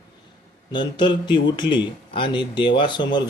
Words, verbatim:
नंतर ती उठली आणि देवासमोर